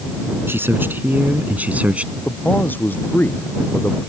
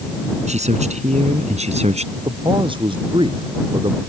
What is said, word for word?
She searched here and she searched. The pause was brief, for the